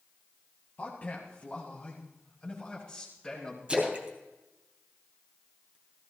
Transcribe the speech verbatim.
I can't fly, and if I have to stay up...